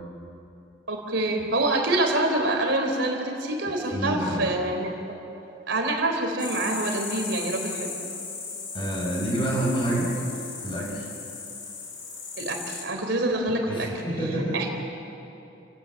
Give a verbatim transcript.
أوكي، هو أكيد الأسعار هتبقى أغلى من السنة اللي فاتت سيكا، بس هتعرف يعني هنعرف نتفاهم معاه، هو لذيذ يعني راجل حلو. آآ نيجي بقى أهم حاجة، الأكل. الأكل، أنا كنت لسه داخلة لك في الأكل.